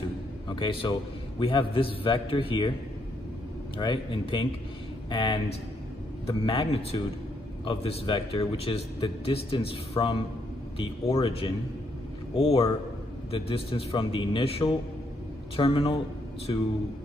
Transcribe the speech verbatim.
Okay, so we have this vector here, right, in pink, and the magnitude of this vector, which is the distance from the origin or the distance from the initial terminal to